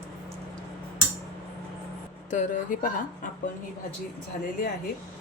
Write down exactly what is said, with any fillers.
तर हे पहा, आपण ही भाजी झालेली आहे